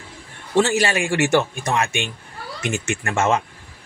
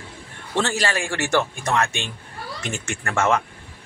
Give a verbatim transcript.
Unang ilalagay ko dito, itong ating pinitpit na bawang.